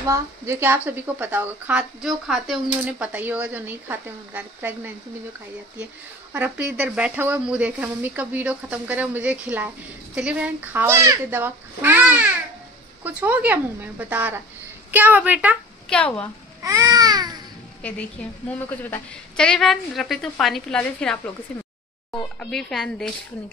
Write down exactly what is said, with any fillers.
वाह, जो कि आप सभी को पता होगा, खा जो खाते होंगे उन्हें पता ही होगा, जो नहीं खाते हैं उनका प्रेगनेंसी में जो खाई जाती है। और अपनी इधर बैठा हुआ मुंह देख रहा है, मम्मी कब वीडियो खत्म करे और मुझे खिलाए। चलिए फ्रेंड खावा लेते दवा। हाँ, कुछ हो गया मुंह में, बता रहा है। क्या हुआ बेटा, क्या हुआ? ये देखिए मुंह में कुछ बता। चलिए फ्रेंड रपे तो पानी पिला दे, फिर आप लोगों से। तो अभी फैन देख